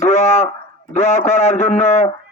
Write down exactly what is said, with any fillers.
দোয়া দোয়া করার জন্য